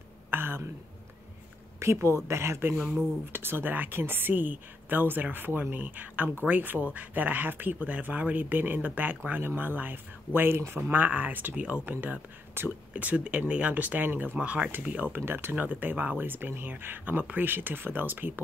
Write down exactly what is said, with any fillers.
um, people that have been removed so that I can see those that are for me. I'm grateful that I have people that have already been in the background in my life waiting for my eyes to be opened up to, to and the understanding of my heart to be opened up, to know that they've always been here. I'm appreciative for those people.